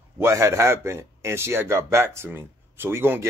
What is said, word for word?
what had happened, and she had got back to me. So we gonna get